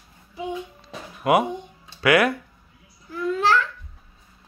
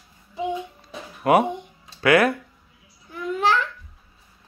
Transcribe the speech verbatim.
어? 배?